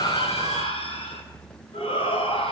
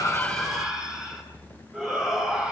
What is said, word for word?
(no speech)